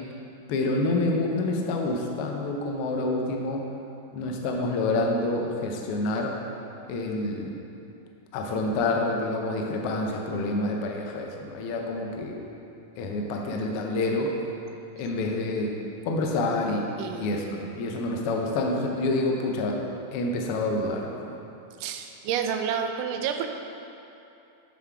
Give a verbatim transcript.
pero no me, no me está gustando como ahora último no estamos logrando gestionar el afrontar, digamos, discrepancias, problemas de pareja, eso, ¿no? Ya como que es de patear el tablero en vez de conversar y, y, y eso, y eso no me está gustando. Entonces yo digo, pucha, he empezado a dudar. ¿Y has hablado con ella?